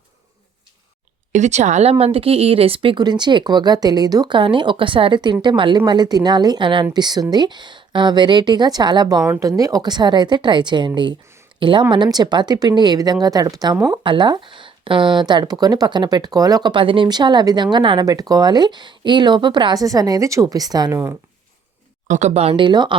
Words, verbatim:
ఇది చాలామందికి ఈ రెసిపీ గురించి ఎక్కువగా తెలీదు, కానీ ఒకసారి తింటే మళ్ళీ మళ్ళీ తినాలి అని అనిపిస్తుంది. వెరైటీగా చాలా బాగుంటుంది. ఒకసారి అయితే ట్రై చేయండి. ఇలా మనం చపాతీ పిండి ఏ విధంగా తడుపుతామో అలా తడుపుకొని పక్కన పెట్టుకోవాలి. ఒక పది నిమిషాలు ఆ విధంగా నానబెట్టుకోవాలి. ఈ లోపు ప్రాసెస్ అనేది చూపిస్తాను. ఒక బాండీలో